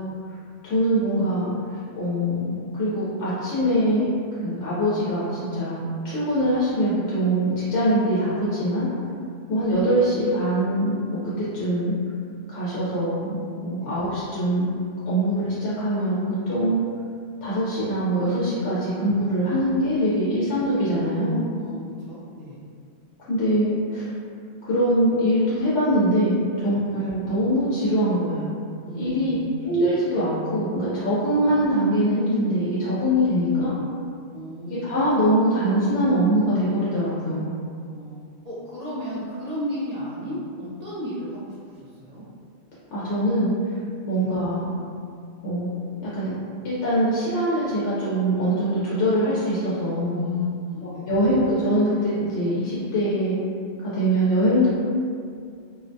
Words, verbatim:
저는 뭔가 어 그리고 아침에 그 아버지가 진짜 출근을 하시면 보통 직장인들이 바쁘지만 뭐 한 여덟 시 반 뭐 그때쯤 가셔서 뭐 아홉 시쯤 업무를 시작하면 보통 다섯 시나 뭐 여섯 시까지 근무를 하는 게 되게 일상적이잖아요. 어 그쵸. 네. 근데 그런 일도 해 봤는데 정말 너무 지루한 거예요. 일이 힘들지도 않고 그러니까 적응하는 단계는 힘든데 이게 적응이 되니까 이게 다 어. 너무 단순한 업무가 돼 버리더라고요. 어. 어 그러면 그런 일이 아닌 어떤 일을 하고 싶으셨어요? 아 저는 네. 뭔가 어 약간 일단 시간을 제가 좀 어느 정도 조절을 할 수 있어서 음 음 막 네. 여행도 저는 그때 이제 이십 대가 되면 여행도